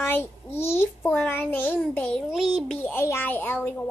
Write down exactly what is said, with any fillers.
I E for my name, Bailey, B A I L E Y.